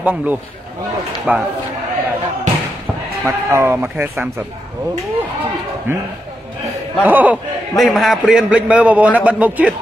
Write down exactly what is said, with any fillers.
บ้องบลูบ่ามาเอามาแค่สามสิบโอ้นี่มาหาเปลี่ยนบลิงเบอร์บอลนะบัดมุกจิต